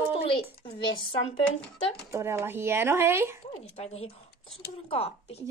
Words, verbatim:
Tuli vessanpönttö. Todella hieno, hei. Oikeastaan aika hieno. Tässä on tämmönen kaappi.